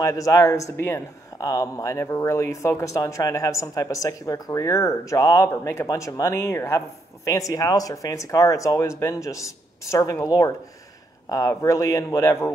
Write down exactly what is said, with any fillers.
my desire is to be in. Um, I never really focused on trying to have some type of secular career or job or make a bunch of money or have a fancy house or fancy car. It's always been just serving the Lord, uh, really in whatever